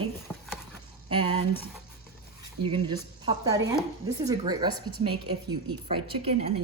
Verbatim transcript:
and you're gonna just pop that in. This is a great recipe to make if you eat fried chicken and then